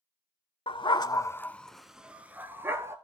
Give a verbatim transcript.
(no speech)